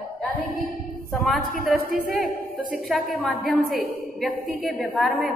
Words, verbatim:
यानी कि समाज की दृष्टि से तो शिक्षा के माध्यम से व्यक्ति के व्यवहार में